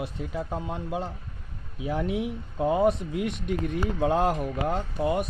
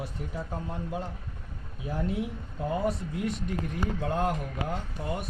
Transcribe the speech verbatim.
cos theta का मान बड़ा, यानी कॉस बीस डिग्री बड़ा होगा कॉस